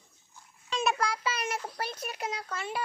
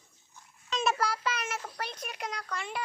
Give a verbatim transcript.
அந்த பாப்பா எனக்கு பிடிச்சிருக்கு, நான் கொண்டு